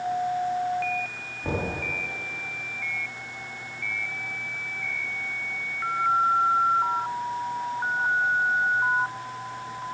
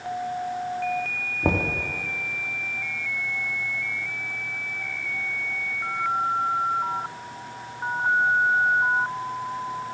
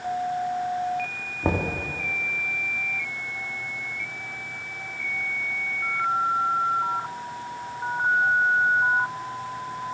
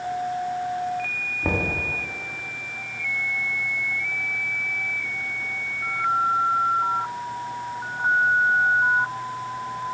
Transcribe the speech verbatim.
(no speech)